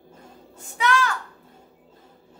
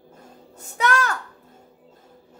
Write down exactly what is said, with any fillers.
Stop!